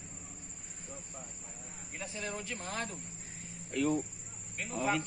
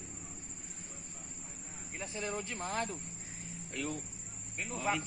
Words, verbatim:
Gila si Roji mga dong. Ayo. Oh,